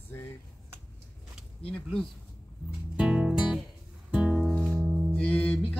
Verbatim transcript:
זה, הנה בלוז. מי